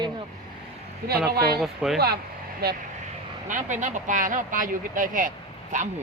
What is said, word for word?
ที่นี่เราว่าแบบน้ำเป็นน้ำประปาน้ำประปาอยู่ได้แค่สามหัว